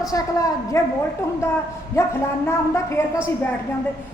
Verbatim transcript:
Cycle ਜੇ wallet ਹੁੰਦਾ ਜਾਂ ਫਲਾਨਾ ਹੁੰਦਾ ਫੇਰ ਤਾਂ ਅਸੀਂ ਬੈਠ ਜਾਂਦੇ।